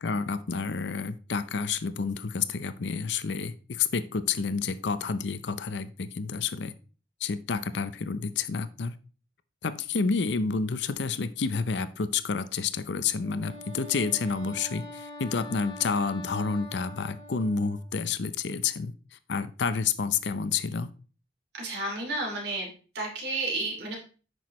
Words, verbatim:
কারণ আপনার টাকা আসলে বন্ধুর কাছ থেকে আপনি আসলে এক্সপেক্ট করছিলেন যে কথা দিয়ে কথা রাখবে। কিন্তু আসলে সে টাকাটা আর ফেরত দিচ্ছে না আপনার। তো আপনি কি এমনি বন্ধুর সাথে আসলে কিভাবে অ্যাপ্রোচ করার চেষ্টা করেছেন? মানে আপনি তো চেয়েছেন অবশ্যই। কিন্তু আপনার চাওয়ার ধরণটা বা কোন মুহূর্তে আসলে চেয়েছেন? আর তার রেসপন্স কেমন ছিল? আচ্ছা আমি না মানে তাকে এই মানে